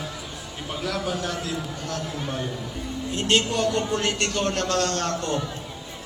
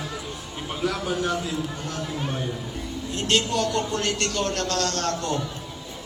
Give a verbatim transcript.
Ipaglaban natin ang ating bayan. Hindi po ako politiko na mangangako.